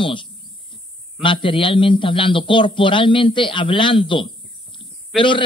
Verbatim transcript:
materialmente hablando, corporalmente hablando. Pero